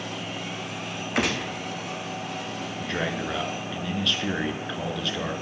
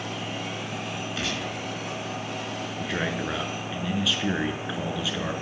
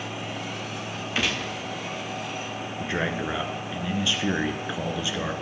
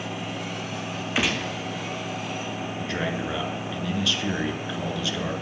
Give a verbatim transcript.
Dragged her out, and in his fury called his guard.